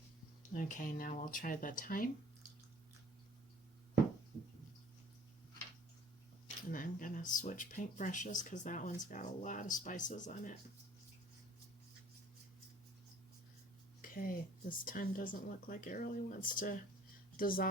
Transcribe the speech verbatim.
Okay, now we'll try the thyme. And I'm going to switch paintbrushes because that one's got a lot of spices on it. Okay, this time doesn't look like it really wants to dissolve.